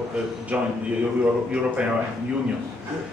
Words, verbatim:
joined the European Union.